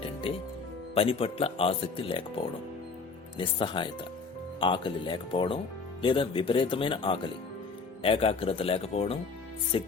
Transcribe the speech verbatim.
అంటే పని పట్ల ఆసక్తి లేకపోవడం, నిస్సహాయత, ఆకలి లేకపోవడం లేదా విపరీతమైన ఆకలి, ఏకాగ్రత లేకపోవడం, శక్తి